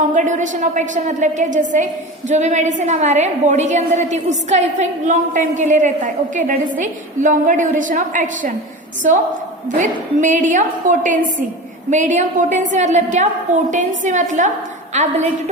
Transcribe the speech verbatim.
Longer duration of action मतलब क्या, जैसे जो भी मेडिसिन हमारे बॉडी के अंदर रहती है उसका इफेक्ट लॉन्ग टाइम के लिए रहता है. Okay, that is the longer duration of action. So with medium potency. Medium potency मतलब क्या, पोटेंसी मतलब एबिलिटी